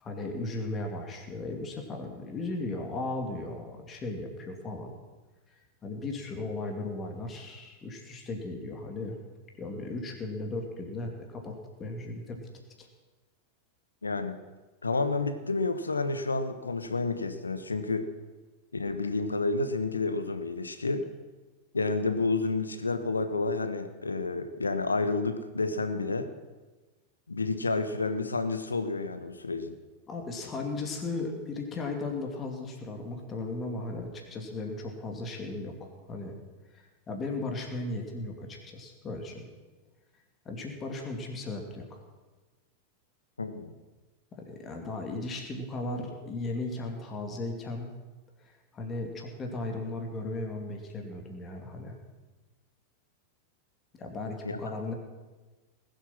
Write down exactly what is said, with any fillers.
Hani üzülmeye başlıyor. E bu sefer üzülüyor, ağlıyor, şey yapıyor falan. Hani bir sürü olaylar olaylar üst üste geliyor. Hani diyorum ya üç günde dört günde kapattık mevzuyu bitirdik gittik. Yani tamamen bitti mi yoksa hani şu an konuşmayı mı kestiniz? Çünkü yine bildiğim kadarıyla seninki de uzun bir ilişki. Genelde bu uzun ilişkiler kolay kolay hani e, yani ayrıldık desem bile bir iki ay süren bir sancısı oluyor yani bu sürecin. Abi sancısı bir iki aydan da fazla sürer muhtemelen ama hani açıkçası benim çok fazla şeyim yok. Hani ya benim barışmaya niyetim yok açıkçası. Öyle söyleyeyim. Yani çünkü barışmam için bir sebep de yok. Hı. Hani yani daha ilişki bu kadar yeniyken, tazeyken hani çok net ayrımları görmeyi ben beklemiyordum yani hani. Ya belki bu kadar net.